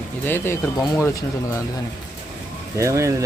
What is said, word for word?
ఇదైతే ఇక్కడ బొమ్మ కూడా వచ్చినట్టుంది అందుకని ఏమైంది